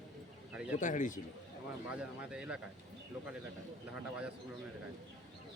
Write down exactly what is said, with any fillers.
কোথায় হারিয়েছিল? আমার বাজার, আমাদের এলাকায়, লোকাল এলাকায়, লাহাটা বাজার সংলগ্ন এলাকায়।